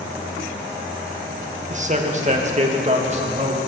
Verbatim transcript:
This circumstance gave the doctor some hope.